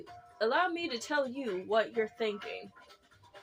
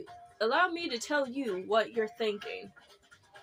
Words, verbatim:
Allow me to tell you what you're thinking.